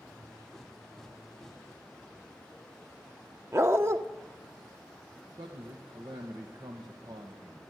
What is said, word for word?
Suddenly, calamity comes upon him.